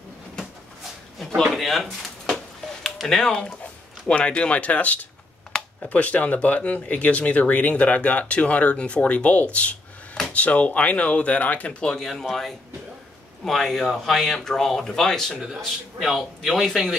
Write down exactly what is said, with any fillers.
and plug it in. And now, when I do my test, I push down the button, it gives me the reading that I've got two hundred forty volts. So I know that I can plug in my, my uh, high amp draw device into this. Now, the only thing that